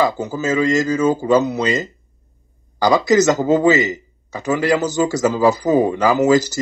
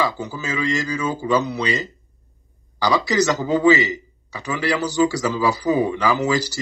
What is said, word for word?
ku nkomerero y'ebiro ku lwammwe abakkiriza ku bubwe Katonda yamuzuukiza mu bafu n'amuwa ekitiibwa